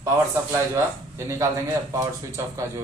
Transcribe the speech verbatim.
power supply जो है ये निकाल देंगे, पावर स्विच ऑफ का जो